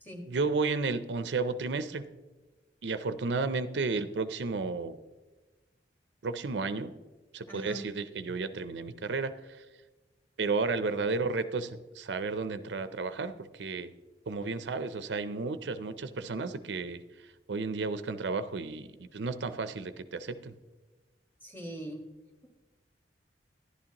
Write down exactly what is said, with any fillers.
Sí. Yo voy en el onceavo trimestre y afortunadamente el próximo, próximo año se podría Ajá. decir de que yo ya terminé mi carrera, pero ahora el verdadero reto es saber dónde entrar a trabajar, porque como bien sabes, o sea, hay muchas, muchas personas de que hoy en día buscan trabajo y, y pues no es tan fácil de que te acepten. Sí.